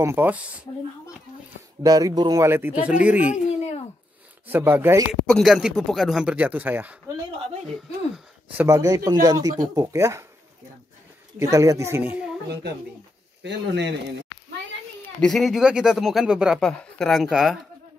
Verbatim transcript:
kompos dari burung walet itu sendiri sebagai pengganti pupuk. Aduh, hampir jatuh saya. Sebagai pengganti pupuk ya. Kita lihat di sini. Di sini juga kita temukan beberapa kerangka